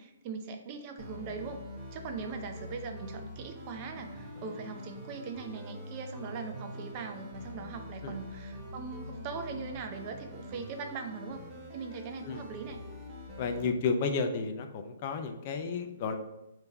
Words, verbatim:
thì mình sẽ đi theo cái hướng đấy, đúng không? Chứ còn nếu mà giả sử bây giờ mình chọn kỹ quá là ừ phải học chính quy cái ngành này ngành kia, xong đó là nộp học phí vào mà xong đó học lại còn Ừm. không không tốt hay như thế nào đấy nữa thì cũng phí cái văn bằng mà, đúng không? Thì mình thấy cái này cũng Ừm. hợp lý này. Và nhiều trường bây giờ thì nó cũng có những cái, gọi